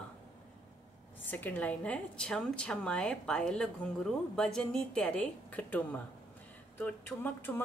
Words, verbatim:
Second line है, छम छमाए पायल घुंघरू बजनी त्यारे खटुमा। तो ठुमक ठुमक